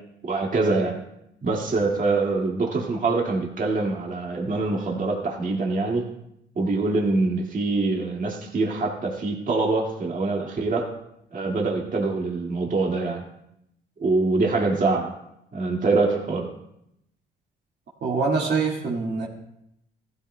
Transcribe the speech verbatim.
وهكذا يعني. بس فالدكتور في المحاضرة كان بيتكلم على إدمان المخدرات تحديدا يعني، وبيقول إن في ناس كتير حتى في طلبة في الآونة الأخيرة آه، بدأوا يتجهوا للموضوع ده يعني، ودي حاجة تزعل. آه، أنت إيه رأيك في الحوار ده؟ هو أنا شايف إن